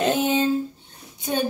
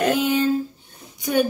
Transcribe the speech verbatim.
And to